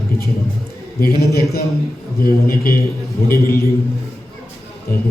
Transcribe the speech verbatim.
কিছু না। এখানে দেখতাম যে অনেকে বডি বিল্ডিং